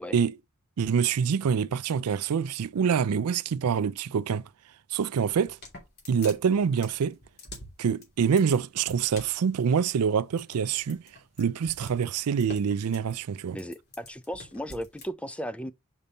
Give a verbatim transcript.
Ouais. Et je me suis dit, quand il est parti en K R C O, je me suis dit, oula, mais où est-ce qu'il part, le petit coquin? Sauf qu'en fait, il l'a tellement bien fait que, et même, genre, je trouve ça fou, pour moi, c'est le rappeur qui a su le plus traverser les, les générations, tu vois. Mais ah, tu penses, moi j'aurais plutôt pensé à Rim.